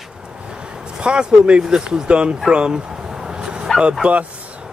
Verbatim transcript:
It's possible maybe this was done from a bus